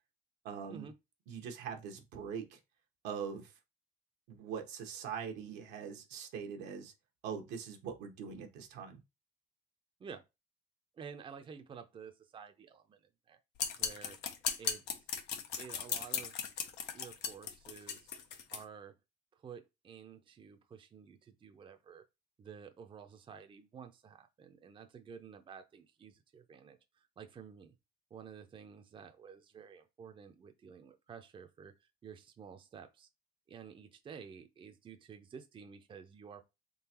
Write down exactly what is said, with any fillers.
um, Mhm. you just have this break of what society has stated as, "Oh, this is what we're doing at this time." Yeah. And I like how you put up the society element in there, where it's it, a lot of your forces are put into pushing you to do whatever the overall society wants to happen, and that's a good and a bad thing. You use it to your advantage. Like for me, one of the things that was very important with dealing with pressure for your small steps in each day is due to existing because you are